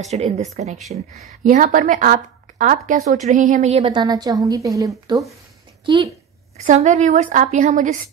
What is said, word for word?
in this connection। यहाँ पर मैं आप आप क्या सोच रहे हैं मैं ये बताना चाहूंगी पहले तो कि समवेयर व्यूअर्स आप यहाँ मुझे